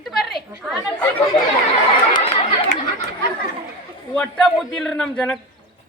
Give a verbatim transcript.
ಒಟ್ಟ ಬುದ್ಧಿ ಇಲ್ರಿ ನಮ್ ಜನಕ್.